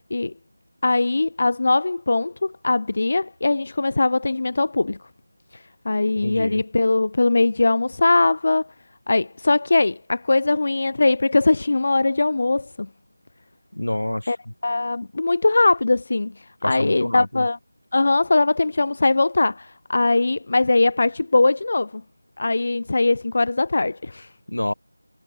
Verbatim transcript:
E aí, às nove em ponto, abria e a gente começava o atendimento ao público. Aí, Entendi. ali pelo, pelo meio-dia eu almoçava. Aí, só que aí, a coisa ruim entra aí, porque eu só tinha uma hora de almoço. Nossa, Ah, muito rápido, assim. passa muito Aí rápido. dava. Aham, só dava tempo de almoçar e voltar. Aí, mas aí a parte boa de novo. Aí a gente saía às cinco horas da tarde. Nossa.